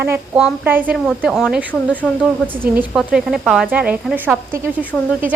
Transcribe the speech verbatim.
এখানে কম প্রাইসের মধ্যে অনেক সুন্দর সুন্দর হচ্ছে জিনিসপত্র এখানে পাওয়া যায়। আর এখানে সব থেকে বেশি সুন্দর কি